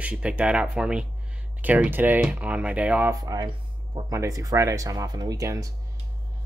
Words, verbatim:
She picked that out for me to carry today on my day off. I work Monday through Friday, so I'm off on the weekends.